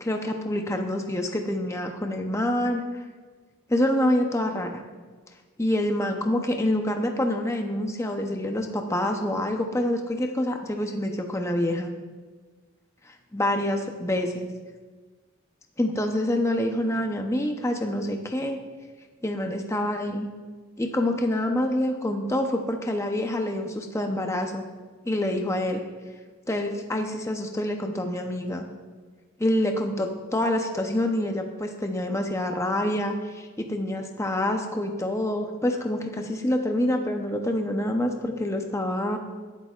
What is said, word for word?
creo que a publicar unos videos que tenía con el man. Eso era una vaina toda rara. Y el man como que en lugar de poner una denuncia o decirle a los papás o algo, pues hacer cualquier cosa, llegó y se metió con la vieja varias veces. Entonces él no le dijo nada a mi amiga, yo no sé qué, y el man estaba ahí. Y como que nada más le contó fue porque a la vieja le dio un susto de embarazo y le dijo a él. Entonces ahí sí se asustó y le contó a mi amiga. Y le contó toda la situación y ella pues tenía demasiada rabia y tenía hasta asco y todo. Pues como que casi sí lo termina, pero no lo terminó nada más porque lo estaba